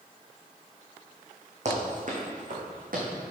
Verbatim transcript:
(no speech)